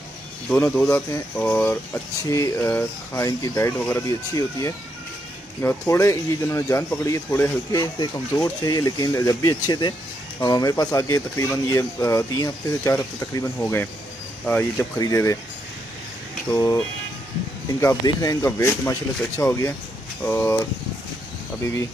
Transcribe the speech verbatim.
दोनों दो दांत हैं और अच्छी खा इनकी डाइट वगैरह भी अच्छी होती है। थोड़े ये जिन्होंने जान पकड़ी है थोड़े हल्के से कमज़ोर थे ये, लेकिन जब भी अच्छे थे। मेरे पास आके तकरीबन ये तीन हफ्ते से चार हफ्ते तकरीबन हो गए ये जब ख़रीदे थे। तो इनका आप देख रहे हैं इनका वेट माशाल्लाह से अच्छा हो गया और अभी भी